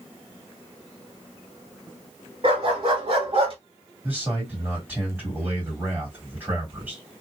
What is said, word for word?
This sight did not tend to allay the wrath of the trappers.